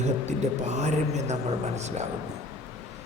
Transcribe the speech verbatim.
സ്നേഹത്തിൻ്റെ പാരമ്യം നമ്മൾ മനസ്സിലാകുന്നു.